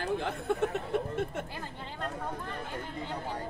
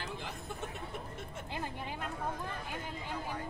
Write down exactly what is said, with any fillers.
Em ở nhà em ăn không á, em em em em